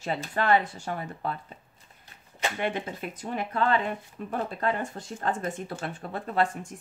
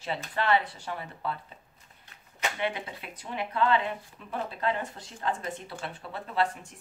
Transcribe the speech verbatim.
socializare și așa mai departe. Ideea de perfecțiune care, pe care în sfârșit ați găsit-o, pentru că văd că v-ați simțit